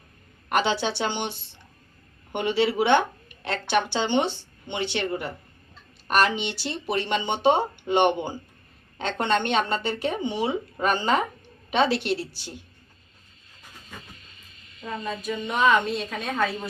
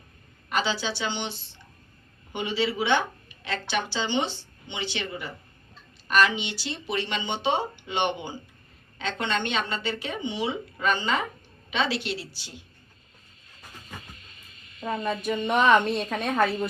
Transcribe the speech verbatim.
আধা চা চামচ হলুদের গুঁড়া, এক চা চামচ মরিচের গুঁড়া, আর নিয়েছি পরিমাণ মতো লবণ। এখন আমি আপনাদেরকে মূল রান্নাটা দেখিয়ে দিচ্ছি। রান্নার জন্য আমি এখানে হাঁড়ি বসিয়ে